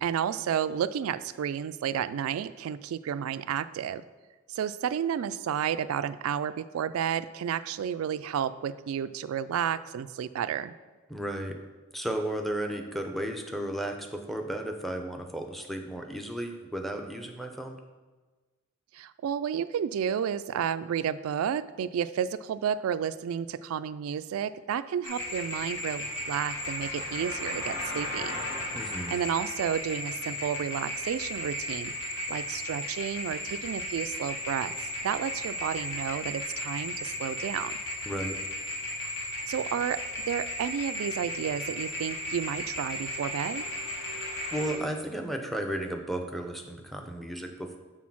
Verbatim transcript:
And also, looking at screens late at night can keep your mind active. So, setting them aside about an hour before bed can actually really help with you to relax and sleep better. Right. So are there any good ways to relax before bed if I want to fall asleep more easily without using my phone? Well, what you can do is um, read a book, maybe a physical book, or listening to calming music. That can help your mind relax and make it easier to get sleepy. And then Mm-hmm. also doing a simple relaxation routine like stretching or taking a few slow breaths. That lets your body know that it's time to slow down. Right. So, are there any of these ideas that you think you might try before bed? Well, I think I might try reading a book or listening to calming music before